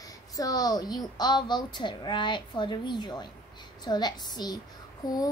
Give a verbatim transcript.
So you all voted, right, for the rejoin. So let's see who